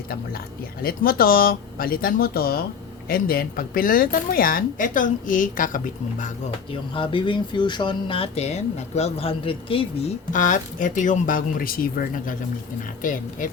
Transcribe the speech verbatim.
palitan mo lahat yan. Palit mo to, palitan mo to, and then, pag pinalitan mo yan, ito ang ikakabit mong bago. Ito yung Hobbywing Fusion natin na twelve hundred K V at ito yung bagong receiver na gagamitin natin. Ito